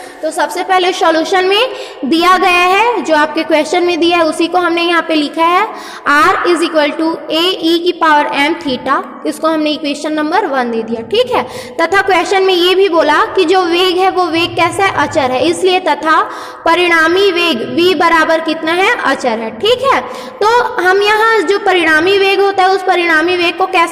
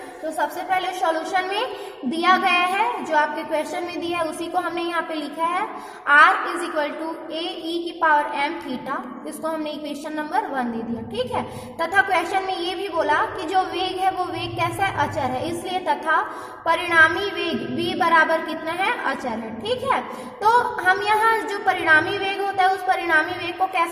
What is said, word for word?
तो सबसे पहले सॉल्यूशन में दिया गया है, जो आपके क्वेश्चन में दिया है उसी को हमने यहाँ पे लिखा है, r इज इक्वल टू ए ई की पावर m थीटा, इसको हमने इक्वेशन नंबर वन दे दिया, ठीक है। तथा क्वेश्चन में ये भी बोला कि जो वेग है वो वेग कैसा है, अचर है, इसलिए तथा परिणामी वेग v बराबर कितना है, अचर है, ठीक है। तो हम यहाँ जो परिणामी वेग होता है उस परिणामी वेग को कैसे